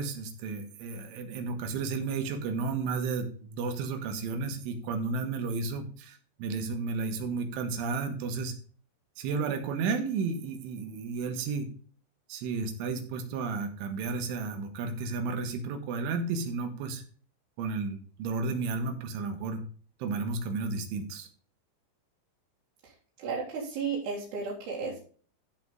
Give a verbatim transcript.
Este, eh, en en ocasiones él me ha dicho que no, más de dos tres ocasiones, y cuando una vez me lo hizo, me la hizo me la hizo muy cansada. Entonces, sí hablaré con él y y y y él sí sí está dispuesto a cambiar, ese a buscar que sea más recíproco, adelante, y si no, pues, con el dolor de mi alma, pues, a lo mejor tomaremos caminos distintos. Claro que sí, espero que